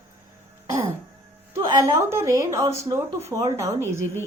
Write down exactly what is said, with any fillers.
to allow the rain or snow to fall down easily.